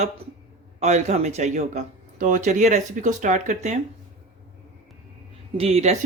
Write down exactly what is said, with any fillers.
Oil का हमें चाहिए होगा। तो चलिए रेसिपी को स्टार्ट करते हैं जी। रेसिपी